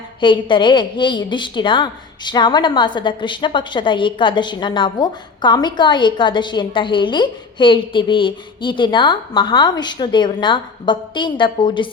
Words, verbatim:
ಹೇಳ್ತಾರೆ, ಹೇ ಯುಧಿಷ್ಠಿರ, ಶ್ರಾವಣ ಮಾಸದ ಕೃಷ್ಣ ಪಕ್ಷದ ಏಕಾದಶಿನ ನಾವು ಕಾಮಿಕಾ ಏಕಾದಶಿ ಅಂತ ಹೇಳಿ ಹೇಳ್ತೀವಿ. ಈ ದಿನ ಮಹಾವಿಷ್ಣು ದೇವ್ರನ್ನ ಭಕ್ತಿಯಿಂದ ಪೂಜಿಸಿ